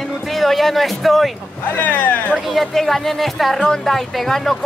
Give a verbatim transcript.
Nutrido ya no estoy. Porque ya te gané en esta ronda y te gano con